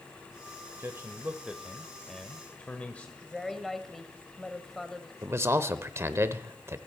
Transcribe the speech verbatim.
Gretchen looked at him and, turning very lightly, muttered, "Father." It was also pretended that